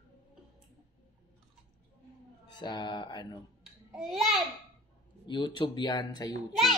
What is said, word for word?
Sa ano? Live. YouTube yan, sa YouTube. Live.